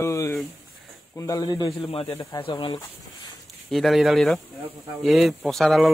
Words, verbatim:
কোনডালেদি ধৰিছিলোঁ মই এতিয়া দেখাইছোঁ আপোনালোক এইডাল এইডাল এইডাল এই পচাডালৰ